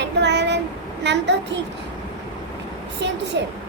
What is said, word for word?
একদম নাম তো ঠিক সেম টু সেম।